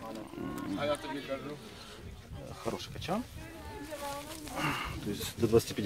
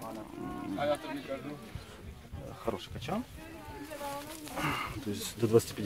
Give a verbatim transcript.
Хороший качан. То есть до двадцати пяти